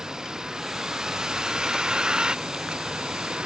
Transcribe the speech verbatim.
(no speech)